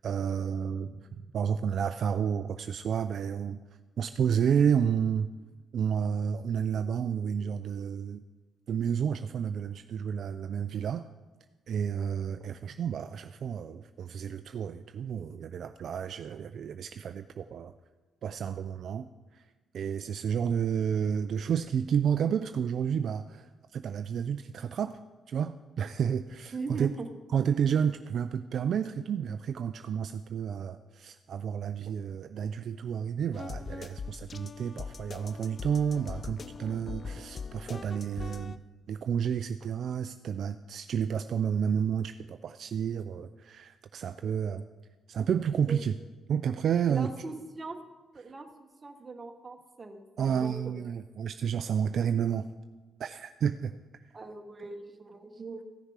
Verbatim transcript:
heu, par exemple, on allait à Faro ou quoi que ce soit, beh, on on se posait, on on, heu, on allait là-bas, on louait une genre de de maison. À chaque fois, on avait l'habitude de jouer la la même villa et heu et franchement, bah, à chaque fois, heu, on faisait le tour et tout. Il y avait la plage, il y avait il y avait ce qu'il fallait pour, heu, passer un bon moment et c'est ce genre de de choses qui qui me manquent un peu parce qu'aujourd'hui, bah, après, tu as la vie d'adulte qui te rattrape, tu vois? Quand tu quand tu étais jeune, tu pouvais un peu te permettre et tout, mais après, quand tu commences un peu à à voir la vie, heu, d'adulte et tout arriver, bah, il y a les responsabilités, parfois il y a l'emploi du temps, bah, comme tout à l'heure, parfois tu as les, heu, les congés et cetera. Si tu bah, si tu les places pas au même même moment, tu peux pas partir, heu, donc c'est un peu, heu, c'est un peu plus compliqué. Donc après, heu, tu L'insouciance l'insouciance de l'enfance, ça ça ah manque ouais, beaucoup. ouais, ouais, je te jure, ça manque terriblement. Ah ouais, j'imagine.